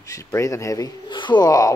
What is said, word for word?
She's breathing heavy. Oh.